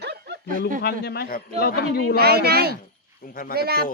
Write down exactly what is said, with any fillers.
เหลือลุงพันธุ์ใช่ไหมเราต้องอยู่รอใช่ไหมลุงพันธุ์มากับโจ้